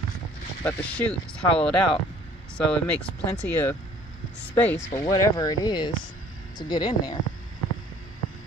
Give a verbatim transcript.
but the chute is hollowed out, so it makes plenty of space for whatever it is to get in there.